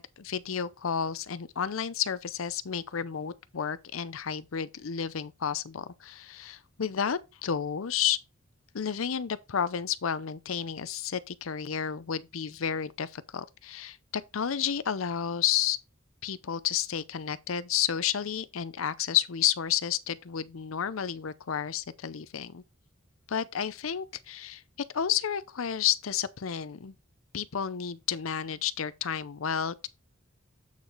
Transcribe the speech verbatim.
video calls and online services make remote work and hybrid living possible. Without those, living in the province while maintaining a city career would be very difficult. Technology allows people to stay connected socially and access resources that would normally require city living. But I think it also requires discipline. People need to manage their time well,